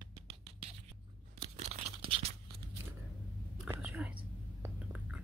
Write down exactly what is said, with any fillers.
Close your eyes.